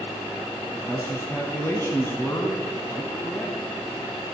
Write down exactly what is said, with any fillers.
Thus his calculations were quite correct.